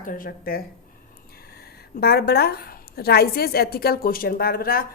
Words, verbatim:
कर सकते हैं। Barbara rises ethical question. Barbara